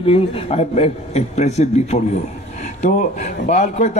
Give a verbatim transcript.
being I express it before you. तो बाल कोई